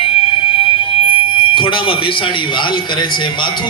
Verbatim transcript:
ખોડામાં બેસાડી વાલ કરે છે, માથું